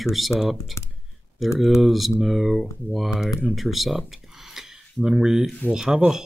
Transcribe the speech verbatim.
intercept. There is no y-intercept. And then we will have a